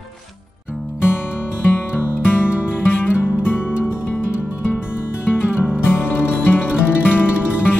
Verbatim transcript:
(no speech)